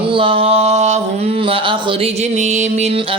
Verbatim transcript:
اللهم أخرجني من